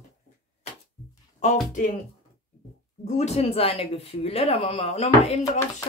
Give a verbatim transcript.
auf den guten seine Gefühle. Da wollen wir auch nochmal eben drauf